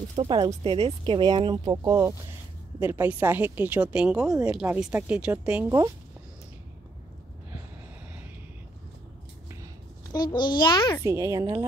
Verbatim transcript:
Justo para ustedes que vean un poco del paisaje que yo tengo, de la vista que yo tengo. ¿Ya? Sí, ahí anda la